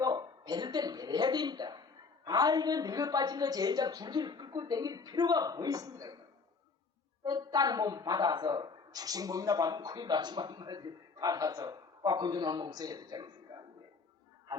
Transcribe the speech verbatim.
배들 때는 배려해야 됩니다. 아, 이거 늙어 빠진 거 제자 줄줄 끌고 다닐 필요가 뭐 있습니까? 다른 몸 받아서 축생몸이나 받는 거리 나지만 받아서 꽉 건전한 몸 써야 되지 않습니까?